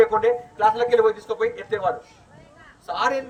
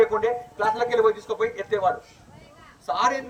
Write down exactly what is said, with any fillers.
క్లాసులోకి వెళ్ళి పోయి తీసుకుపోయి ఎత్తేవాడు. సార్